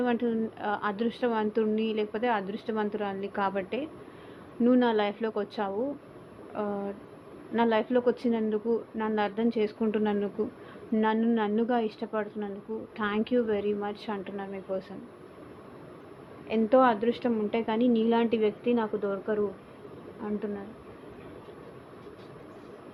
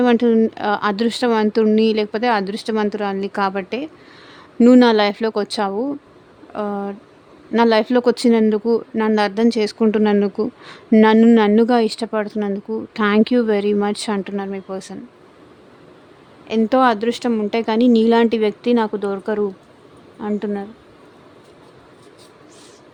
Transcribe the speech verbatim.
అదృష్టవంతుడిని లేకపోతే అదృష్టవంతురాలిని కాబట్టే నువ్వు నా లైఫ్లోకి వచ్చావు. నా లైఫ్లోకి వచ్చినందుకు, నన్ను అర్థం చేసుకుంటున్నందుకు, నన్ను నన్నుగా ఇష్టపడుతున్నందుకు థ్యాంక్ యూ వెరీ మచ్ అంటున్నారు మీ పర్సన్. ఎంతో అదృష్టం ఉంటే కానీ నీలాంటి వ్యక్తి నాకు దొరకరు అంటున్నారు.